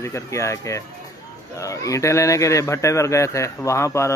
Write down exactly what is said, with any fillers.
जिक्र किया है कि ईंटें लेने के लिए भट्टे पर गए थे, वहाँ पर